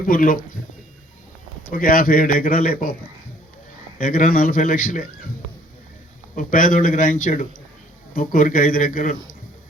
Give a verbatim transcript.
ఊర్లో ఒక యాభై ఏడు ఎకరాలే పాపం, ఎకరా నలభై లక్షలే. ఒక పేదోళ్ళకి రాయించాడు, ఒక్కొరికి ఐదు ఎకరాలు.